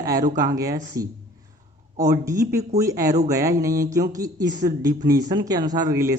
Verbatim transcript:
arrow कहाँ गया है, सी, और डी पे कोई एरो गया ही नहीं है, क्योंकि इस डिफिनीशन के अनुसार रिलेशन